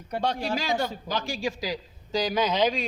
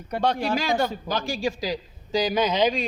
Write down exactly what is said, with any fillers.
ਬਾਕੀ ਮੈਂ ਤਾਂ ਬਾਕੀ ਗਿਫਟ ਹੈ ਤੇ ਮੈਂ ਹੈ ਵੀ